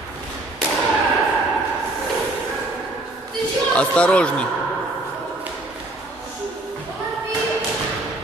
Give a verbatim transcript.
Осторожней.